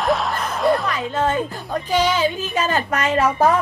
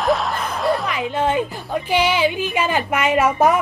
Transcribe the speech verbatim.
ไม่ไหวเลยโอเควิธีการถัดไปเราต้อง